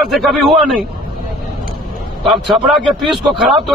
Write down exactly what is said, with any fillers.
से कभी हुआ नहीं। तो आप छपरा के पीस को खराब तो